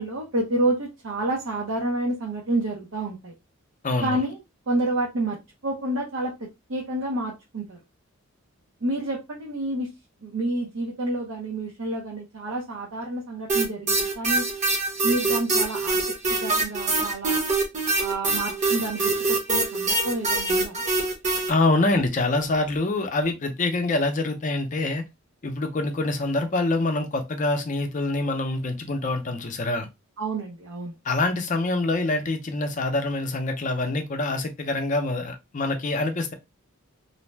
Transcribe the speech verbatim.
లో ప్రతిరోజు చాలా సాధారణమైన సంఘటనలు జరుగుతా ఉంటాయి. అవును. కానీ కొందరు వాటిని మర్చిపోకుండా చాలా ప్రత్యేకంగా మార్చుకుంటారు. మీరు చెప్పండి మీ విష్ మీ జీవితంలో గాని, మీ విషయంలో గాని చాలా సాధారణ సంఘటన జరిగింది. కానీ మీరు దాన్ని చాలా ఆసక్తికరంగా చాలా ఆహ్, మార్చుకుని దాన్ని గుర్తుపెట్టుకునే సందర్భం ఏదైనా ఉందా? ఆ! ఉన్నాయండి. చాలా సార్లు అవి ప్రత్యేకంగా ఎలా జరుగుతాయంటే, ఇప్పుడు కొన్ని కొన్ని సందర్భాల్లో మనం కొత్తగా స్నేహితుల్ని మనం పెంచుకుంటూ ఉంటాం చూసారా? అవునండి. అవును. అలాంటి సమయంలో ఇలాంటి చిన్న సాధారణమైన సంఘటనలు అవన్నీ కూడా ఆసక్తికరంగా మ మనకి అనిపిస్తాయి.